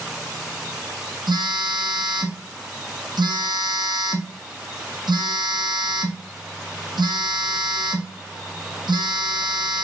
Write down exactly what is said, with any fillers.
(no speech)